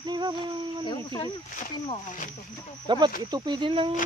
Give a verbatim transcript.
Di ba ba yung ano? Ewan ko saan. Kapin mo. Dapat itupi din lang.